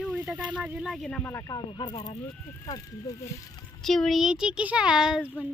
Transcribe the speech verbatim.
चिवळी तर काय माझी लागे ना मला काढू हरभरा मी काढते बरोबर चिवळीची की शाळा पण